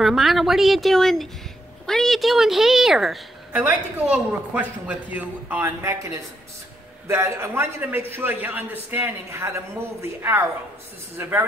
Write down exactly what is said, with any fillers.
Romano, what are you doing? What are you doing here? I'd like to go over a question with you on mechanisms. That I want you to make sure you're understanding how to move the arrows. This is a very